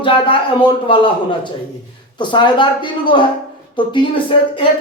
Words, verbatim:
ज्यादा अमाउंट वाला होना चाहिए। तो साझेदार तीन गो है तो तीन से एक